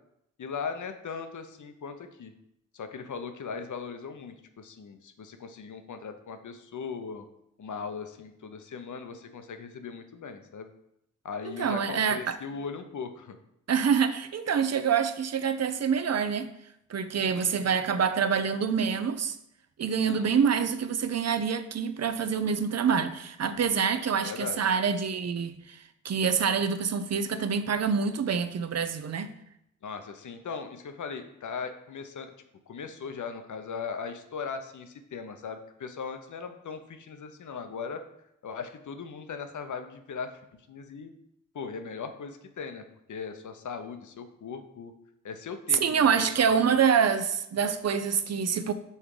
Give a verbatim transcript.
E lá não é tanto assim quanto aqui. Só que ele falou que lá eles valorizam muito, tipo assim, se você conseguir um contrato com uma pessoa, uma aula assim toda semana, você consegue receber muito bem, sabe? Aí Então, já é, é- cresceu o olho um pouco. então chega, eu acho que chega até a ser melhor, né? Porque você vai acabar trabalhando menos e ganhando bem Uhum, mais do que você ganharia aqui para fazer o mesmo trabalho. Apesar que eu acho que essa verdade. área de que essa área de educação física também paga muito bem aqui no Brasil, né? Nossa, assim, então, isso que eu falei, tá começando, tipo, começou já, no caso, a, a estourar, assim, esse tema, sabe? Que o pessoal antes não era tão fitness assim, não. Agora, eu acho que todo mundo tá nessa vibe de virar fitness e, pô, é a melhor coisa que tem, né? Porque é sua saúde, seu corpo, é seu tempo Sim, eu também, acho que é querendo ou uma não. das, das coisas que se